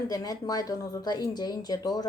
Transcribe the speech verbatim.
demet maydanozu da ince ince doğradım.